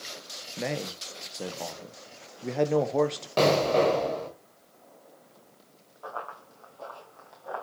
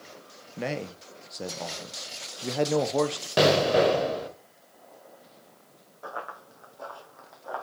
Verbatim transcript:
Nay, said Balder, we had no horse to